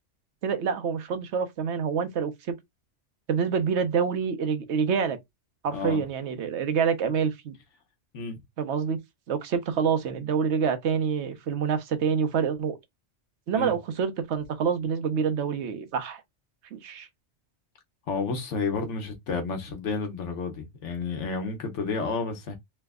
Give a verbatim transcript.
كده لا، هو مش رد شرف كمان، هو انت لو كسبت بنسبه كبيره الدوري رج- رجالك حرفيا، اه. يعني ر- رجالك امال فيه. امم. فاهم قصدي؟ لو كسبت خلاص يعني الدوري رجع تاني في المنافسه تاني وفرق النقط. انما لو امم. خسرت فانت خلاص بنسبه كبيره الدوري بح مفيش. هو بص، هي برضه مش هت... مش هتضيع للدرجة دي، يعني هي ممكن تضيع اه بس